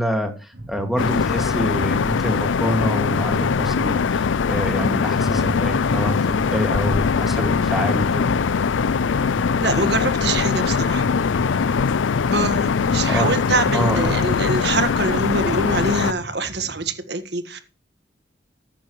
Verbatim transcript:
آآ برضه بتحسّي إن أنتِ غضبانة وعندِك نفس ال آآ يعني الأحاسيس التانية اللي هو أنتِ متضايقة وحاسة بانفعال وكده؟ لأ ما جرّبتش حاجة بصراحة، ما جرّبتش، آه، حاولت أعمل آه، آه. ال الحركة اللي هُم بيقولوا عليها واحدة صاحبتي كانت قالت لي